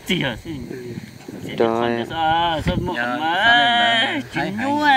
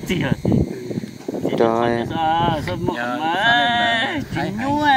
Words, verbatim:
Trời ơi. Trời ơi.